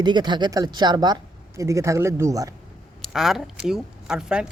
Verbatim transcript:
এদিকে থাকে তাহলে চারবার, এদিকে থাকলে দুবার। Are you R prime